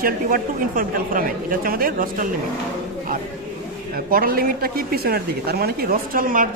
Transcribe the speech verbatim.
Initial tuber two ইনফরবিটাল foramen, এটা হচ্ছে আমাদের রস্টাল লিমিট। আর করাল লিমিটটা কি পিছনের দিকে, তার মানে কি রস্টাল মার্জিন